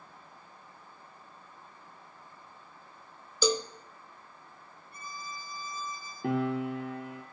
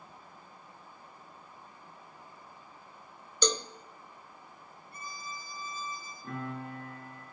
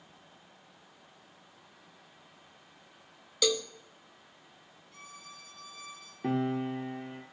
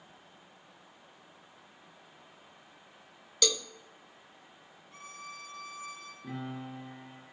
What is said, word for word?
(no speech)